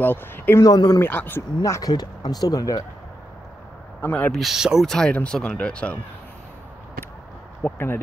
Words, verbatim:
Well, even though I'm not going to be absolutely knackered, I'm still going to do it. I'm going to be so tired, I'm still going to do it, so what can I do?